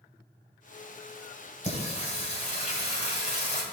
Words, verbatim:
(no speech)